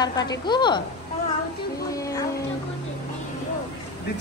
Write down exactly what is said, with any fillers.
काटेको हो